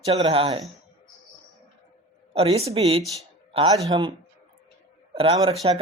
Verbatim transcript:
चल रहा है। और इस बीच आज हम राम रक्षा